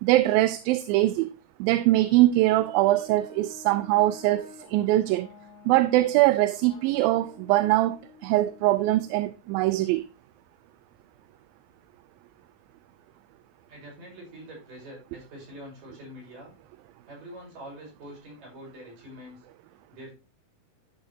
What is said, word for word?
that rest is lazy, that making care of ourselves is somehow self indulgent, but that's a recipe of burnout, health problems, and misery. I definitely feel that pressure, especially on social media. Everyone's always posting about their achievements, their